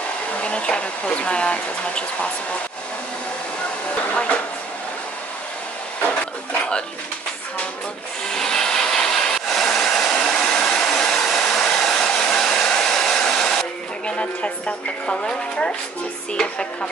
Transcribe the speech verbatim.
I'm going to try to close my eyes as much as possible. Wait. Oh god. That's how it looks. We're going to test out the color first to see if it comes